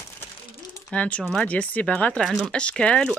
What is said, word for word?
هانتوما ديال الصباغات راه عندهم اشكال